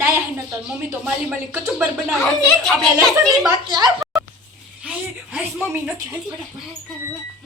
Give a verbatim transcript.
તાયા હે નતો મમ્મી તો માલી માલી કચુંબર બનાવે આપણે લસણની બાકી હાય હાય મમ્મી નો ખ્યાલ ફટાફટ કરવા